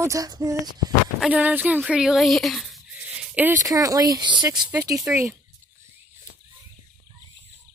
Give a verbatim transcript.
Let's ask me this. I don't know, it's getting pretty late. It is currently six fifty-three.